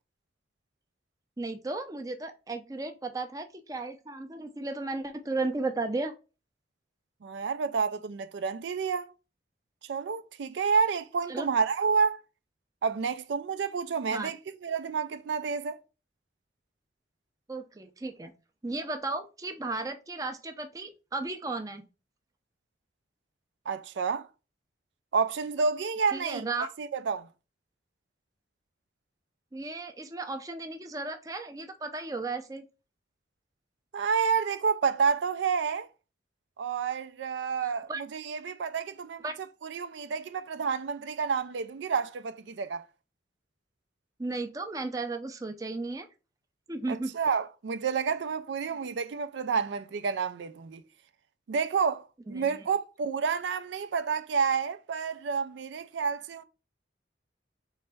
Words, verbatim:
नहीं तो मुझे तो एक्यूरेट पता था कि क्या है इसका आंसर, इसीलिए तो मैंने तुरंत ही बता दिया। हाँ यार, बता तो तुमने तुरंत ही दिया। चलो ठीक है यार, एक पॉइंट चलो। तुम्हारा हुआ। अब नेक्स्ट तुम मुझे पूछो, मैं हाँ। देखती हूँ मेरा दिमाग कितना तेज है। ओके ठीक है। ये बताओ कि भारत के राष्ट्रपति अभी कौन है। अच्छा, ऑप्शंस दोगी या ठीक है नहीं, रा ऐसे ही बताऊं? ये इसमें ऑप्शन देने की जरूरत है, ये तो पता ही होगा ऐसे। हाँ यार देखो, पता तो है। और अ, बट मुझे ये भी पता है कि तुम्हें बट मुझसे पूरी उम्मीद है कि मैं प्रधानमंत्री का नाम ले दूंगी राष्ट्रपति की जगह। नहीं तो मैंने तो ऐसा कुछ सोचा ही नहीं है। अच्छा, मुझे लगा तुम्हें पूरी उम्मीद है कि मैं प्रधानमंत्री का नाम ले दूंगी। देखो, नहीं मेरे नहीं। को पूरा नाम नहीं पता क्या है, पर अ, मेरे ख्याल से